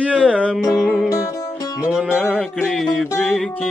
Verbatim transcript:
μου, μόνα κρύβει.